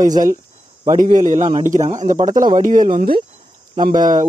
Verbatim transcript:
ஃபைசல், வடிவேல் எல்லாம் நடிக்கிறாங்க. இந்த படத்தில் வடிவேல் வந்து நம்ம